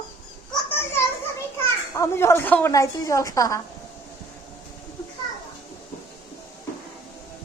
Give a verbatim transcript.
আমি জল খাবো না, তুই জল খা।